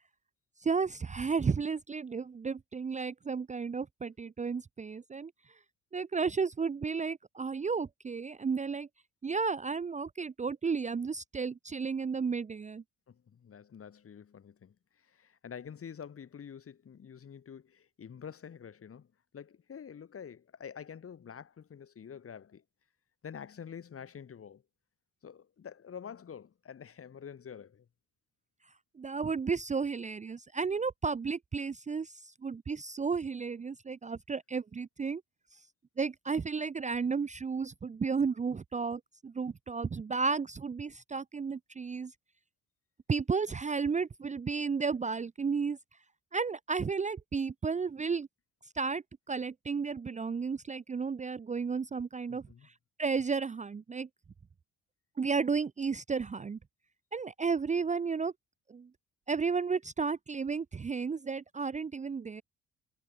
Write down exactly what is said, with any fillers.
just helplessly dip- drifting like some kind of potato in space. And their crushes would be like, "Are you okay?" And they're like, "Yeah, I'm okay, totally. I'm just still chilling in the midair." that's that's really funny thing. And I can see some people use it using it to impress their crush, you know, like, hey, look, I I, I can do black flip in a zero gravity, then accidentally smash into wall. So that romance goal and emergency already. That would be so hilarious. And you know, public places would be so hilarious. Like after everything, like I feel like random shoes would be on rooftops. Rooftops, bags would be stuck in the trees. People's helmet will be in their balconies, and I feel like people will start collecting their belongings. Like you know, they are going on some kind of Hmm. treasure hunt. Like we are doing Easter hunt, and everyone, you know, everyone would start claiming things that aren't even there.